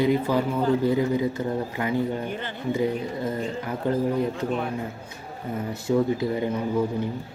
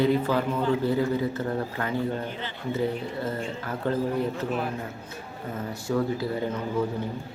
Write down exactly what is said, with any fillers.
Dairy farm ಅವರು ಬೇರೆ ಬೇರೆ ಥರದ ಪ್ರಾಣಿಗಳ ಅಂದರೆ ಆಕಳುಗಳು ಎತ್ತುಗಳನ್ನು ಶೋಗಿಟ್ಟಿದ್ದಾರೆ ನೋಡ್ಬೋದು ನೀವು.